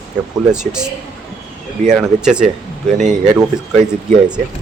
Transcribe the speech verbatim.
કે ફૂલે સીડ્સ બિયારણ વેચે છે તો એની હેડ ઓફિસ કઈ જગ્યાએ છે.